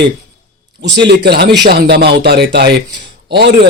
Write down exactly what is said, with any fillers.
उसे लेकर हमेशा हंगामा होता रहता है। और